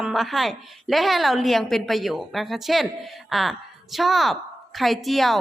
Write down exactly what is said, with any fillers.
มาให้และให้เราเรียงเป็นประโยคนะคะเช่นอ่าชอบไข่เจียว